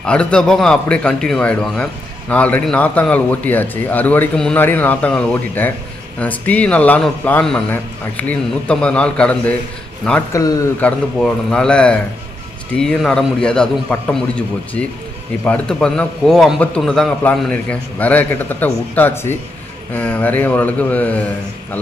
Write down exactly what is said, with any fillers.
அடுத்த போகம் அப்படியே கண்டினியூ ஆகிடுவாங்க. நான் ஆல்ரெடி நாத்தாங்கால் ஓட்டியாச்சு, அறுவடைக்கு முன்னாடியே நாத்தாங்கால் ஓட்டிட்டேன். ஸ்டீ நல்லான்னு ஒரு பிளான் பண்ணேன். ஆக்சுவலி நூற்றம்பது நாள் கடந்து நாட்கள் கடந்து போனதுனால ஸ்டீயும் நட முடியாது, அதுவும் பட்டம் முடிஞ்சு போச்சு. இப்போ அடுத்து பார்த்தீங்கன்னா கோ ஐம்பத்தொன்று தாங்க பிளான் பண்ணியிருக்கேன். வேற கிட்டத்தட்ட விட்டாச்சு, வேறையும் ஓரளவுக்கு நல்லா